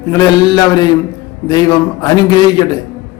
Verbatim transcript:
നിങ്ങളെല്ലാവരെയും ദൈവം അനുഗ്രഹിക്കട്ടെ.